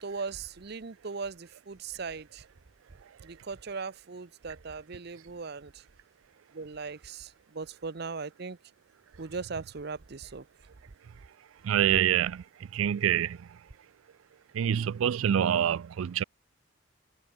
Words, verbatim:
towards lean towards the food side, the cultural foods that are available and the likes. But for now, I think we'll just have to wrap this up. Uh, yeah, yeah. I think, uh, I think you're supposed to know our culture.